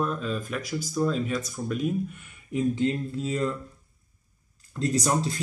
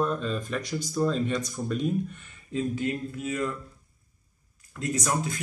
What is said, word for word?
äh, Flagship Store im Herzen von Berlin, in dem wir die gesamte